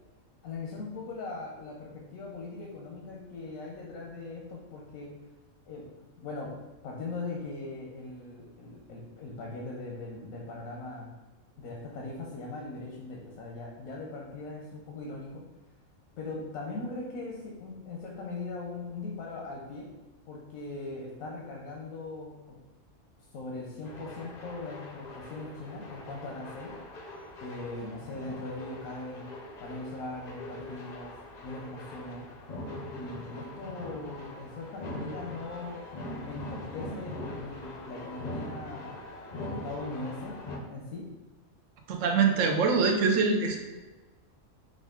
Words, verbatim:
analizar un poco la, la perspectiva política y económica que hay detrás de esto, porque, eh, bueno, partiendo de que el, el, el paquete de, de, del panorama de estas tarifas se llama Liberation Day, o sea, ya, ya de partida es un poco irónico, pero también no crees que es en cierta medida un, un disparo al pie, porque está recargando sobre el cien por ciento de la importación de China en cuanto a arancel, eh, no sé, dentro de ello caen paneles solares, baterías, de consumo, y esto en cierta medida no entorpece la economía estadounidense en sí. Totalmente de acuerdo, de hecho es el, es,